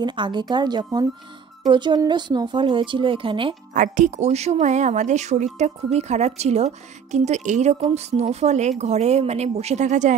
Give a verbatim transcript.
দিন আগেকার যখন প্রচণ্ড স্নোফল হয়েছিল এখানে, আর ঠিক ওই সময়ে আমাদের শরীরটা খুবই খারাপ ছিল। কিন্তু এই রকম স্নোফলে ঘরে মানে বসে থাকা যায়